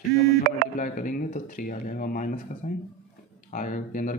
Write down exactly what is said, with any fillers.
ठीक है, मतलब मल्टीप्लाई करेंगे तो थ्री आ जाएगा, माइनस का साइन आएगा के अंदर